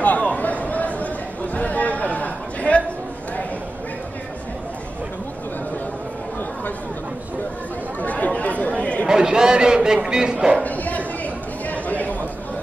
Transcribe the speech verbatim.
어. Rogério de Cristo.